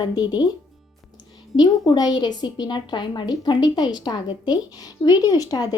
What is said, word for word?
ತಂದಿದೆ. ನೀವು ಕೂಡ ಈ ರೆಸಿಪಿನ ಟ್ರೈ ಮಾಡಿ, ಖಂಡಿತ ಇಷ್ಟ ಆಗುತ್ತೆ. ವಿಡಿಯೋ ಇಷ್ಟ ಆದರೆ